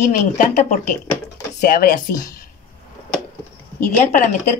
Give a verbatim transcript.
Y me encanta porque se abre así. Ideal para meter